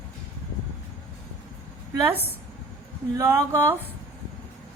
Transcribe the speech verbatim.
plus log of